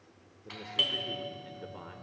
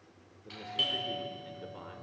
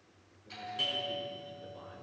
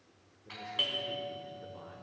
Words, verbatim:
the necessity and the bond.